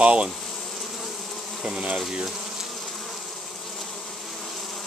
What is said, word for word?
pollen coming out of here.